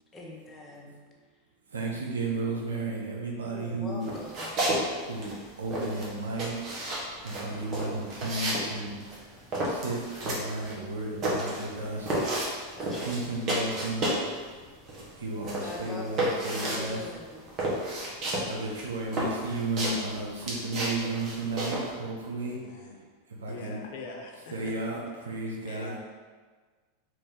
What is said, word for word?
Amen. Thanks again, Rosemary, and everybody who, who opened their mic, and everyone who came and sit for the word of God with us. Peace and blessings. You all stay with us. Brother Troy, we'll see you in uh, Super Nation tonight, hopefully. If I can yeah. stay up, praise God.